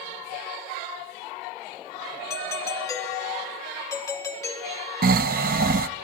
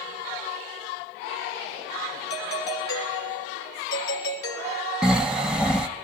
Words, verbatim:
(no speech)